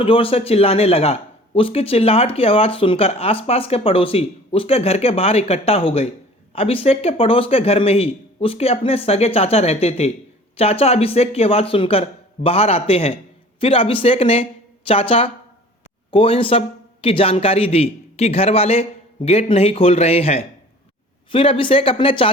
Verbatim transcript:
जोर से चिल्लाने लगा। उसकी चिल्लाहट की आवाज़ सुनकर आसपास के पड़ोसी उसके घर के बाहर इकट्ठा हो गए। अभिषेक के पड़ोस के घर में ही उसके अपने सगे चाचा रहते थे। चाचा अभिषेक की आवाज़ सुनकर बाहर आते हैं। फिर अभिषेक ने चाचा को इन सब की जानकारी दी कि घर वाले गेट नहीं खोल रहे हैं। फिर अभिषेक अपने चाचा